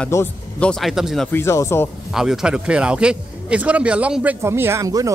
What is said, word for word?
Those those items in the freezer also, I will try to clear. Okay, it's gonna be a long break for me. I'm going to